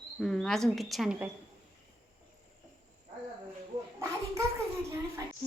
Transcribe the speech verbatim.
अजून किती छान आहे पाय.